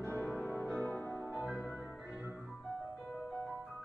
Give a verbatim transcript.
(no speech)